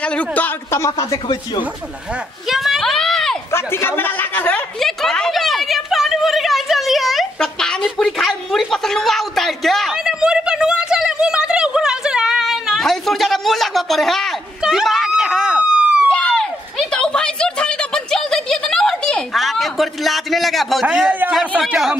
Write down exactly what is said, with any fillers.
रुक तो तमाशा देखबै छियो ये माय कथि के मेरा लागल है ये कथि के ये पानी पूरी खाइ चलिए त पानी पूरी खाइ मुड़ी पर नुआ उतार के नहीं मुड़ी पर नुआ चले मुंह मात्र उगुराल चले ना भैंसुर ज्यादा मुंह लगवा पड़े है दिमाग में है ये ई तो भैंसुर थाली तो अपन चल देती है त ना होती है आके गोर लाज नहीं लगा भौजी चार सौ के हम